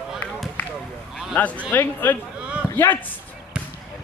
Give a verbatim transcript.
Lass springen und jetzt!